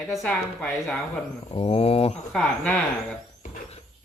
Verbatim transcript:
ก็สร้างไปสามคนโอ้ขาดหน้ากัน